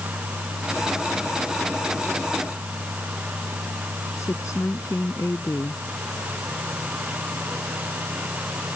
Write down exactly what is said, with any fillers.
six nineteen A D.